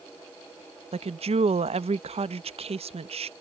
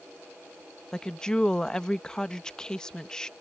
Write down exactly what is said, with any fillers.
Like a jewel every cottage casement